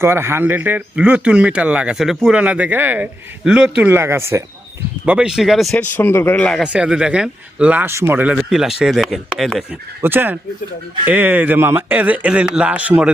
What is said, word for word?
কর হান্ড্রেডের নতুন মিটার লাগাছে, ওটা পুরানা দেখে নতুন লাগাছে বাবা। স্টিকারে সেট সুন্দর করে লাগাছে, এদের দেখেন লাস্ট মডেল, এদের পিলাসে দেখেন, এ দেখেন বুঝছেন, এই যে মামা এদের এদের লাস্ট মডেল।